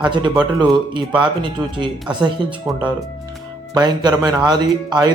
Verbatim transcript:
అతడి భటులు ఈ పాపిని చూచి అసహ్యించుకుంటారు. భయంకరమైన ఆది ఆయు